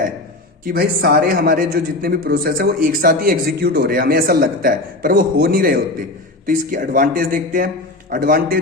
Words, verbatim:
कि भाई सारे हमारे जो जितने भी प्रोसेस है वो एक साथ ही एग्जीक्यूट हो रहे हैं, हमें ऐसा लगता है, पर वो हो नहीं रहे होते। तो इसकी एडवांटेज देखते हैं। एडवांटेज